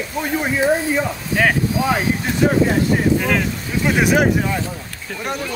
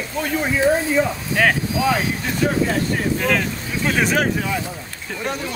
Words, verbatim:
Well, you were here earlier. Yeah. All right, you deserve that shit, bro. You put deserves in. All right, hold on. What other